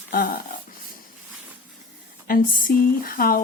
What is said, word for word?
uh, and see how